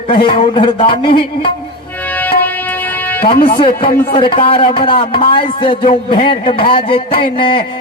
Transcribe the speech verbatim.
कहे उधर दानी कम से कम सरकार हमरा माय से जो भेंट भे जेते ने